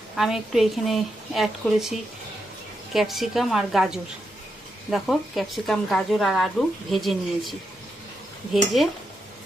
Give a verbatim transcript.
আমি একটু এখানে অ্যাড করেছি ক্যাপসিকাম আর গাজর। দেখো ক্যাপসিকাম গাজর আর আলু ভেজে নিয়েছি, ভেজে